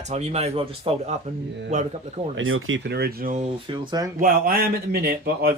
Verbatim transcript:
time you may as well just fold it up and yeah. weld a couple of corners. And you're keeping original fuel tank? Well, I am at the minute, but I've